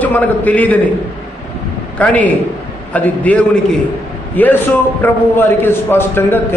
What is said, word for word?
మనకు తెలియదని, కానీ అది దేవునికి, యేసు ప్రభు వారికి స్పష్టంగా